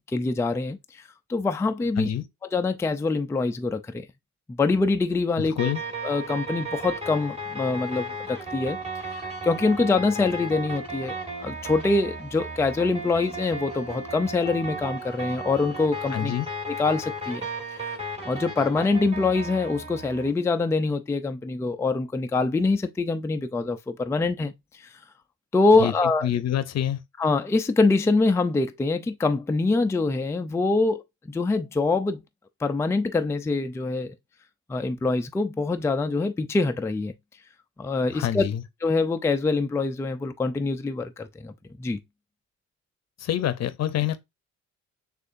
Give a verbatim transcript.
के लिए जा रहे हैं, तो वहाँ पे हाँ भी जी, बहुत ज़्यादा कैज़ुअल एम्प्लॉइज़ को रख रहे हैं। बड़ी-बड़ी डिग्री वाले को बिल्कुल। अ, कंपनी बहुत कम अ, मतलब रखती है, क्योंकि उनको ज़्यादा सैलरी देनी होती है। अ, छोटे जो कैज़ुअल एम्प्लॉइज़ हैं, वो तो बहुत कम सैलरी में काम कर रहे हैं और उनको हाँ कंपनी जी, निकाल सकती है। और जो परमानेंट एम्प्लॉइज़ हैं, उसको सैलरी भी ज़्यादा देनी होती है कंपनी को और उनको निकाल भी नहीं सकती कंपनी बिकॉज़ ऑफ़ वो परमानेंट हैं। तो ये भी अ, ये भी बात सही है। हाँ, इस कंडीशन में हम देखते हैं कि कंपनियाँ जो हैं, वो जो है जॉब परमानेंट करने से जो है अ, एम्प्लॉइज़ को बहुत ज़्यादा जो है पीछे हट रही है। अ, हाँ इसका जी, जो है वो कैज़ुअल एम्प्लॉइज़ जो हैं, वो कंटीन्यूअसली वर्क करते हैं कंपनी में। जी। सही बात है और कहीं न